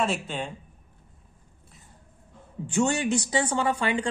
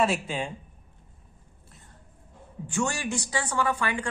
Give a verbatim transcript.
देखते हैं, जो ये डिस्टेंस हमारा फाइंड